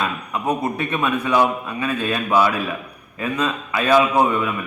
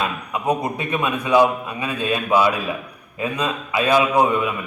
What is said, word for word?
അപ്പോൾ കുട്ടിക്ക് മനസ്സിലാവും അങ്ങനെ ചെയ്യാൻ പാടില്ല എന്ന് അയാൾക്കോ വിവരമില്ല.